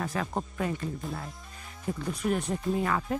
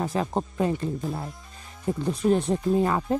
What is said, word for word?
यहाँ से आपको प्रैंक लिख देना है। एक दोस्तों जैसे कि मैं यहाँ पे